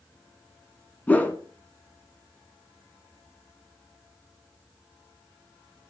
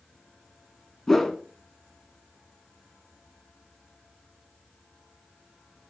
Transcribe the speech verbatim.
(no speech)